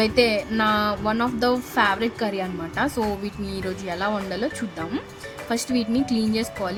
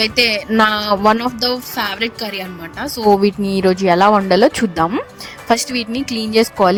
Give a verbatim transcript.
అయితే నా one of the favourite curry అనమాట. సో వీటిని ఈరోజు ఎలా వండాలో చూద్దాం. ఫస్ట్ వీటిని క్లీన్ చేసుకోవాలి.